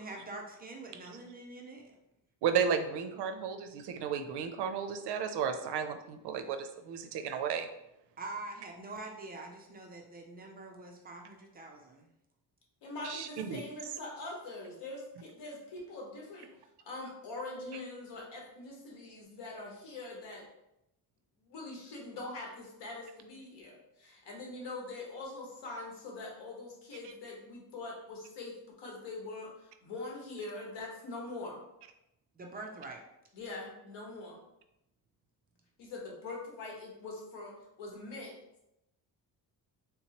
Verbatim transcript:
They have dark skin with melanin in it. Were they like green card holders? You taking away green card holder status or asylum people? Like, what is who's he taking away? I have no idea. I just know that the number was five hundred thousand. It might be the same as to others. There's there's people of different um origins or ethnicities that are here that really shouldn't don't have the status to be here. And then, you know, they also signed so that all those kids that we thought were safe because they were born here, that's no more. The birthright. Yeah, no more. He said the birthright it was for was meant